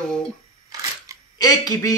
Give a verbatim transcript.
एक की भी